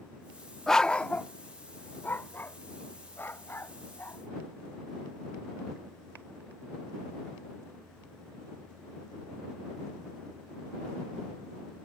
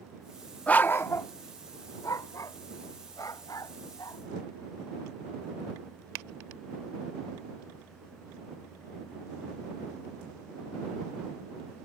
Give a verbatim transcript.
(no speech)